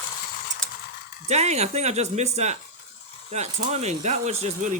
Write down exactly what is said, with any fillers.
Dang, I think I just missed that that timing. That was just really